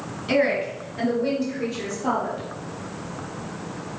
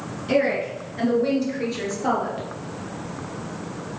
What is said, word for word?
Eric and the winged creatures followed.